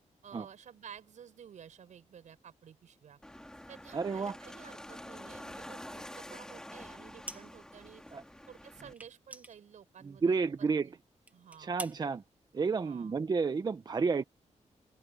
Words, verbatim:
अ, हां. अशा बॅग्सच देऊया अशा वेगवेगळ्या कापडी पिशव्या. तर त्या अरे वाह! घालायच्या ना लवकर म्हणजे थोडंसं स्वच्छता होते आणि डिफरंट होते आणि अ, थोडक्यात संदेश पण जाईल लोकांमध्ये ग्रेट, ग्रेट. बदल हां. छान, छान. एकदम हां. म्हणजे एकदम भारी आयडिया